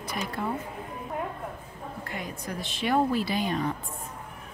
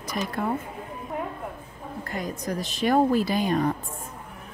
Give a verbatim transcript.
Take off. Okay, so the Shall We Dance